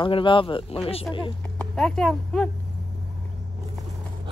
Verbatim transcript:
talking about, but let me show you. Back down, come on.